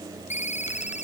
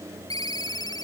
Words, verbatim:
(no speech)